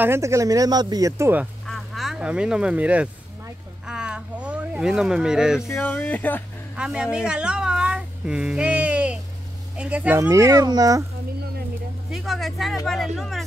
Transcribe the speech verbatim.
La gente que le mires más billetúa. Ajá. A mí no me mires. A Jorge. A mí no me mires. A mi amiga Loba, ¿va? Mm. Que, ¿en qué sea la Mirna. A mí no me mires. Chicos, que sale para el número.